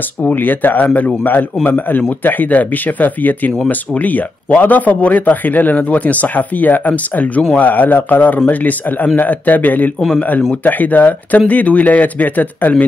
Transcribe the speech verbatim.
مسؤول يتعامل مع الأمم المتحدة بشفافية ومسؤولية. وأضاف بوريطة خلال ندوة صحفية أمس الجمعة على قرار مجلس الأمن التابع للأمم المتحدة تمديد ولاية بعثة المنطقة